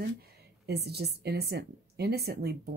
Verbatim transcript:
is just innocent, innocently